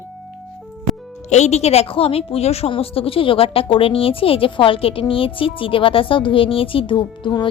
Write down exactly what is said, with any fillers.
এই দিকে দেখো আমি পুজোর সমস্ত কিছু জোগাড়টা করে নিয়েছি। এই যে ফল কেটে নিয়েছি, চিড়ে বাতাসাও ধুয়ে নিয়েছি, ধূপ ধুনো